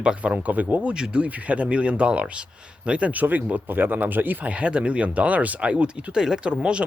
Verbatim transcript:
warunkowych, what would you do if you had a million dollars? No i ten człowiek odpowiada nam, że if I had a million dollars, I would... I tutaj lektor może